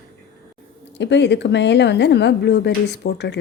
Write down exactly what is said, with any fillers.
இப்போ இதுக்கு மேலே வந்து நம்ம ப்ளூபெர்ரிஸ் போட்டுடலாம்.